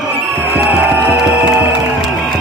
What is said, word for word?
(no speech)